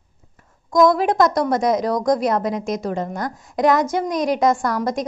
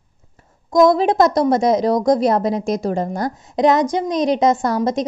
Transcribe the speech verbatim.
Covid പത്തൊമ്പത് രോഗവ്യാപനത്തെ തുടർന്ന് രാജ്യം നേരിട്ട സാമ്പത്തിക